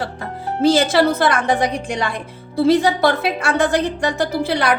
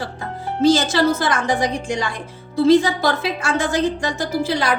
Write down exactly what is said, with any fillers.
शकता. मी याच्यानुसार अंदाजा घेतलेला आहे. तुम्ही जर परफेक्ट अंदाजा घेतला तर तुमचे लाडू